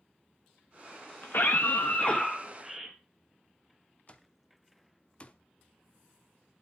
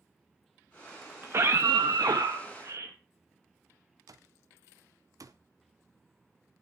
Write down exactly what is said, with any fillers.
(no speech)